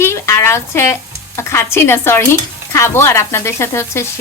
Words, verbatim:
আর হচ্ছে খাচ্ছি না, সরি, খাবো আর আপনাদের সাথে হচ্ছে